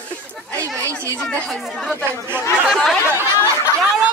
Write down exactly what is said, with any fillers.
还以为一起就在很多的。